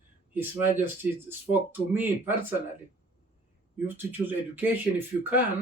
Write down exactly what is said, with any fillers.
His Majesty spoke to me personally. You have to choose education if you can.